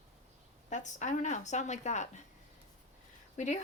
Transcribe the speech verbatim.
That's, I don't know, something like that. We do